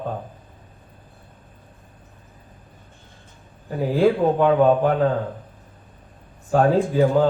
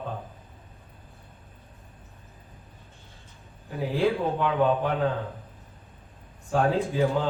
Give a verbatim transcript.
અને એ ગોપાળ બાપાના સાનિધ્યમાં